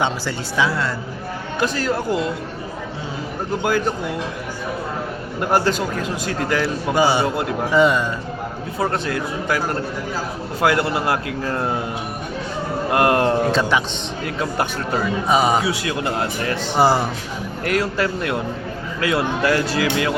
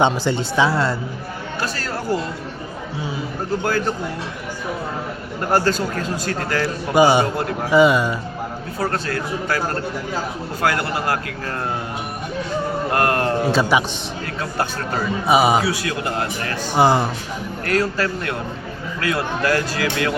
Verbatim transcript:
Tama sa listahan. Kasi yung ako, hmm. nagbabayad ako, nag-address ako Quezon City dahil Pampanga ako, di ba? Uh. Before kasi, some time na nag-file ako ng aking uh, uh, income tax income tax return. Uh. Q C ako ng address. Uh. Eh yung time na yon, ngayon, dahil G M A ako,